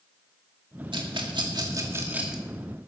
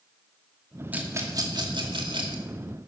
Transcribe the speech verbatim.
(no speech)